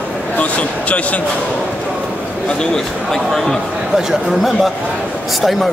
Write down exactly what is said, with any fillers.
Awesome. Jason, as always, thank you very much. Pleasure. And remember, stay mobile.